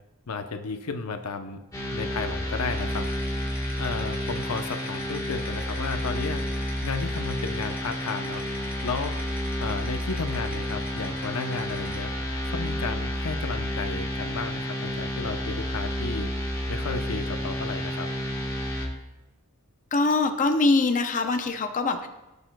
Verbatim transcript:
มันอาจจะดีขึ้นมาตามในภายหลังก็ได้นะครับเอ่อผมขอสอบถามเพิ่มเติมก่อนนะครับว่าตอนนี้งานที่ทำมันเป็นงานพาร์ตไทม์เนาะแล้วเอ่อในที่ทำงานเนี่ยครับอย่างหัวหน้างานอะไรเงี้ยเขามีการให้กำลังใจกันบ้างไหมครับหลังจากที่เราเจอลูกค้าที่ไม่ค่อยโอเคกับเราเท่าไรนะครับก็ก็มีนะคะบางทีเขาก็แบบ